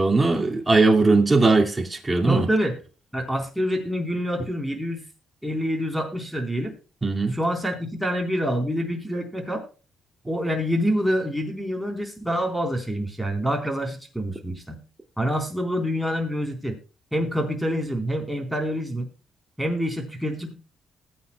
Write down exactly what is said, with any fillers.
Onu aya vurunca daha yüksek çıkıyor değil Tabii mi? tabii. Yani asgari ücretlinin günlüğü atıyorum yedi yüz elli yedi yüz altmış lira diyelim. Hı hı. Şu an sen iki tane bira al, bir de bir kilo ekmek al. O yani yedi yıl, yedi bin yıl öncesi daha fazla şeymiş yani. Daha kazançlı çıkıyormuş bu işten. Hani aslında bu da dünyanın bir özeti. Hem kapitalizm, hem emperyalizmin, hem de işte tüketici